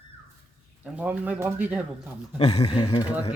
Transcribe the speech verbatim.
ยังพร้อมไม่พร้อมที่จะให้ผมทำ